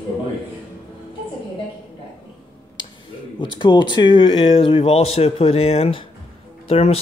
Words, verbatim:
That's okay, Becky can drive me. What's cool too is we've also put in thermostat.